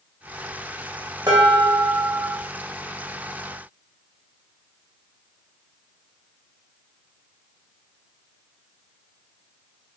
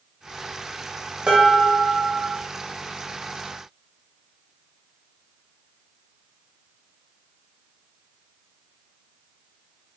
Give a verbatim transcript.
(no speech)